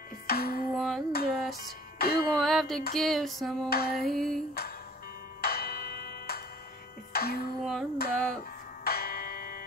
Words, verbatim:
If you want us, you gon' have to give some away. If you want love,